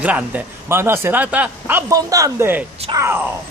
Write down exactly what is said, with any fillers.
grande, ma una serata abbondante. Ciao!